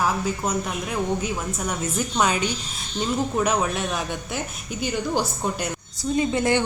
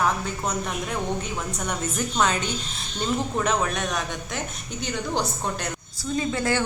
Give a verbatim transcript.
ಆಗಬೇಕು ಅಂತಂದರೆ ಹೋಗಿ ಒಂದ್ಸಲ ವಿಸಿಟ್ ಮಾಡಿ, ನಿಮಗೂ ಕೂಡ ಒಳ್ಳೆಯದಾಗತ್ತೆ. ಇದಿರೋದು ಹೊಸಕೋಟೆ. ಸೂಲಿಬೆಲೆ